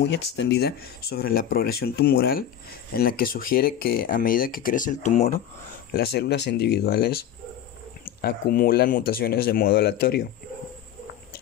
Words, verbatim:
muy extendida sobre la progresión tumoral, en la que sugiere que a medida que crece el tumor, las células individuales acumulan mutaciones de modo aleatorio.